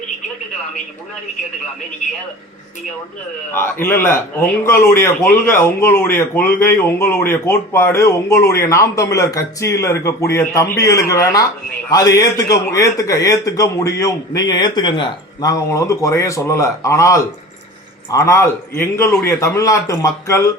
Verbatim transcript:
கேட்டுக்கலாமே, முன்னாடியே கேட்டுக்கலாமே. நீங்க நீங்க வந்து இல்ல இல்ல உங்களுடைய கொள்கை உங்களுடைய கொள்கை உங்களுடைய கோட்பாடு உங்களுடைய நாம் தமிழர் கட்சியில இருக்கக்கூடிய தம்பிகளுக்கு வேணா அது ஏத்துக்க ஏத்துக்க ஏத்துக்க முடியும். நீங்க ஏத்துக்கங்க, நாங்க உங்களை வந்து குறையே சொல்லல. ஆனால் ஆனால் எங்களுடைய தமிழ்நாட்டு மக்கள்